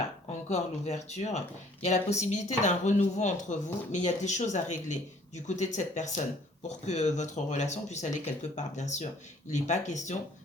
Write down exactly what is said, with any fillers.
Encore l'ouverture. Il y a la possibilité d'un renouveau entre vous, mais il y a des choses à régler du côté de cette personne pour que votre relation puisse aller quelque part, bien sûr. Il n'est pas question